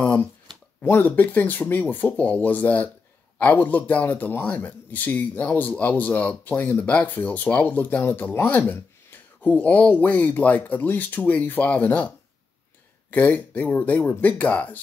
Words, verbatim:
Um, one of the big things for me with football was that I would look down at the linemen. You see, I was I was uh, playing in the backfield, so I would look down at the linemen, who all weighed like at least two eighty-five and up. Okay, they were they were big guys.